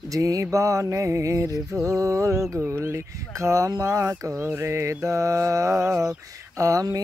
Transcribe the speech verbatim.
জীবনের ভুলগুলি ক্ষমা করে দাও। আমি